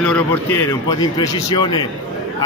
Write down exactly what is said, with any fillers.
Il loro portiere, un po' di imprecisione